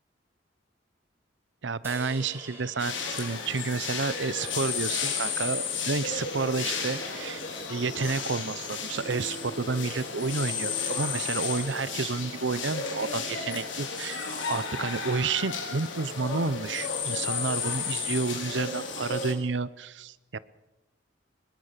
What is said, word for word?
Ya ben aynı şekilde sana katılıyorum. Çünkü mesela e-spor diyorsun kanka. Diyorsun ki sporda işte yetenek olması lazım. Mesela e-sporda da millet oyun oynuyor. Ama mesela oyunu herkes onun gibi oynayamıyor. O adam yetenekli. Artık hani o işin en uzmanı olmuş. İnsanlar bunu izliyor. Bunun üzerinden para dönüyor. Ya